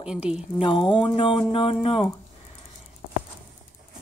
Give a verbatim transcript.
Indy, no, no, no, no.